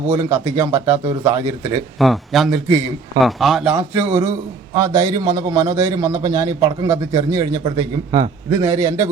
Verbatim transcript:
പോലും കത്തിക്കാൻ പറ്റാത്ത ഒരു സാഹചര്യത്തിൽ ഞാൻ നിൽക്കുകയും ആ ലാസ്റ്റ് ഒരു ആ ധൈര്യം വന്നപ്പോൾ മനോധൈര്യം വന്നപ്പോൾ ഞാൻ ഈ പടക്കം കത്തിച്ചെറിഞ്ഞു കഴിഞ്ഞപ്പോഴത്തേക്കും ഇത് നേരെ എന്റെ